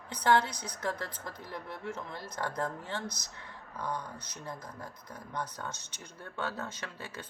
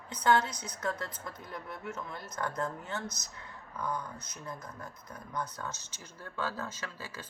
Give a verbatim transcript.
ეს არის ის გადაწყვეტილებები, რომელიც ადამიანს შინაგანად და მას არ სჭირდება და შემდეგ ეს